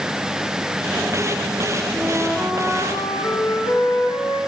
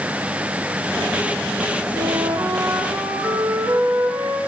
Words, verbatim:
(no speech)